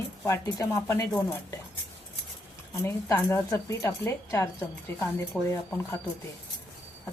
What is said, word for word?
वाटीच्या मापाने दोन वाट्या आणि तांदळाचं पीठ आपले चार चमचे, कांदे पोहे आपण खातो ते.